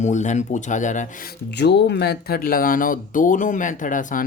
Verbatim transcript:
मूलधन पूछा जा रहा है। जो मेथड लगाना हो, दोनों मेथड आसान